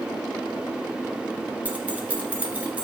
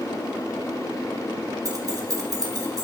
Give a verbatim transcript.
(no speech)